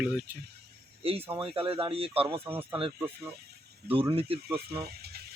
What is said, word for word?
এই সময়কালে দাঁড়িয়ে কর্মসংস্থানের প্রশ্ন, দুর্নীতির প্রশ্ন,